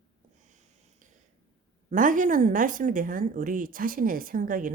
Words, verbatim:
마귀는 말씀에 대한 우리 자신의 생각이나